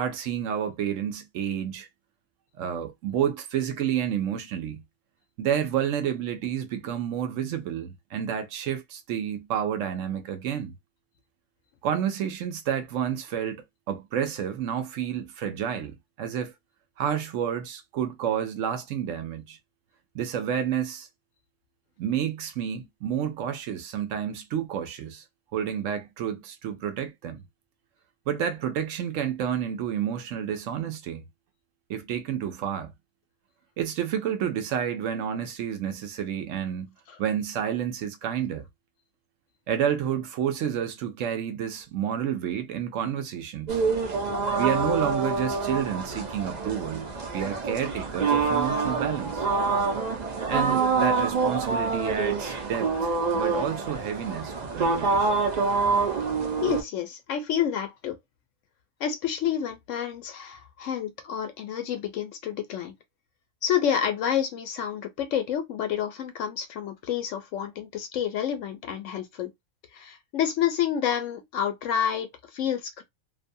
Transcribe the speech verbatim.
start seeing our parents age, uh, both physically and emotionally, their vulnerabilities become more visible, and that shifts the power dynamic again. Conversations that once felt oppressive now feel fragile, as if harsh words could cause lasting damage. This awareness makes me more cautious, sometimes too cautious, holding back truths to protect them. But that protection can turn into emotional dishonesty if taken too far. It's difficult to decide when honesty is necessary and when silence is kinder. Adulthood forces us to carry this moral weight in conversations. We are no longer just children seeking approval, we are caretakers of emotional balance. And that responsibility adds depth but also heaviness to communication. Yes, yes, I feel that too. Especially when parents' health or energy begins to decline. So their advice may sound repetitive, but it often comes from a place of wanting to stay relevant and helpful. Dismissing them outright feels